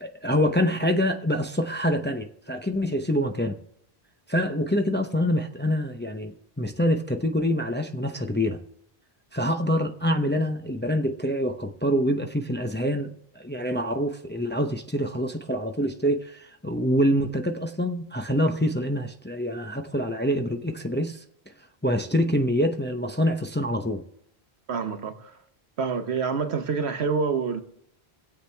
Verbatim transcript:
هو كان حاجه بقى الصبح حاجه تانية، فاكيد مش هيسيبوا مكانه. ف وكده كده اصلا انا محت... انا يعني مستهدف كاتيجوري ما عليهاش منافسه كبيره، فهقدر اعمل انا البراند بتاعي واكبره ويبقى فيه في الاذهان، يعني معروف اللي عاوز يشتري خلاص يدخل على طول يشتري. والمنتجات اصلا هخليها رخيصه، لان هشت... يعني هدخل على علي إبر- اكسبريس وهشتري كميات من المصانع في الصين على طول. فاهمك اه. فاهمك، هي عامة فكرة حلوة،